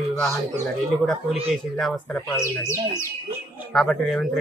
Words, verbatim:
వివాహానికి ఉన్నది. ఇల్లు కూడా కూలిపోయి శిథిలావస్థలో ఉన్నది. కాబట్టి రేవంత్